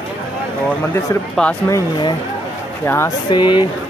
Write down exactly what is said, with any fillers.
और मंदिर सिर्फ पास में ही है यहाँ से।